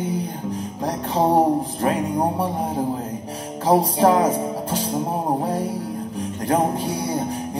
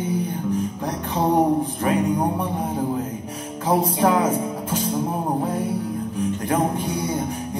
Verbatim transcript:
Black holes draining all my light away. Cold stars, I push them all away. They don't hear